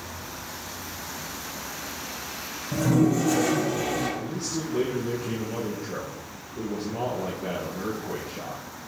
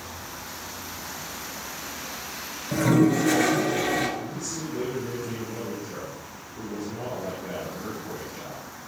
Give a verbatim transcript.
This is Liquid Nitrogen water truck. It was not like that, an earthquake shock.